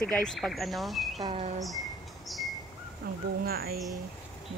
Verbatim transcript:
Guys, pag ano, pag ang bunga ay